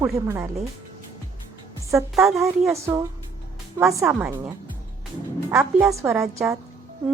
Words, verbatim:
पुढे म्हणाले, सत्ताधारी असो वा सामान्य, आपल्या स्वराज्यात